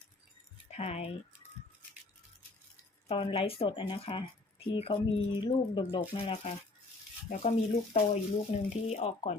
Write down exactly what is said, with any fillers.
ถ่ายตอนไลฟ์สดอ่ะนะคะที่เขามีลูกดกๆนั่นแหละค่ะแล้วก็มีลูกโตอีกลูกหนึ่งที่ออกก่อน